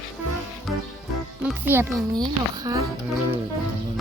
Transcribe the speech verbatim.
มันเสียบอย่างนี้เหรอคะเออ